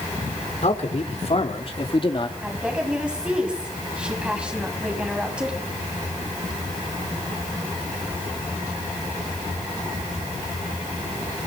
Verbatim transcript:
How could we be farmers if we did not... I beg of you to cease, she passionately interrupted.